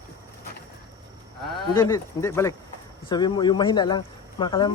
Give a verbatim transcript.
Ah. Hindi, hindi, hindi, balik. Sabi mo, yung mahina lang, makalam